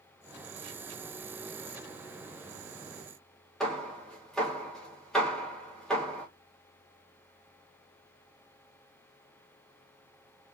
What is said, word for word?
(no speech)